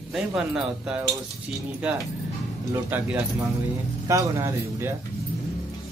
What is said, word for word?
नहीं बनना होता है। वो चीनी का लोटा गिलास मांग रही है। क्या बना रही है गुड़िया?